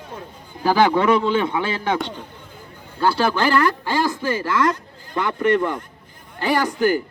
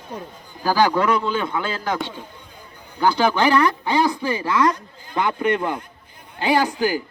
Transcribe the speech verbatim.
দাদা গরম হলে ফালাইয়েন না গাছটা ভাই রাখ এই আসতে রাখ বাপ রে বাপ এই আসতে